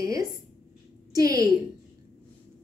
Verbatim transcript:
is tail.